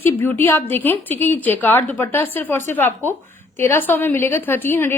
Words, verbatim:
की ब्यूटी आप देखें, ठीक है। ये जैकार्ड दुपट्टा सिर्फ और सिर्फ आपको तेरह सौ में मिलेगा, थर्टीन हंड्रेड